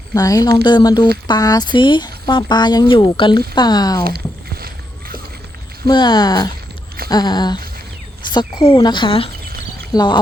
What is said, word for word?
ไหนลองเดินมาดูปลาสิว่าปลายังอยู่กันหรือเปล่าเมื่ออ่าสักครู่นะคะเราเอา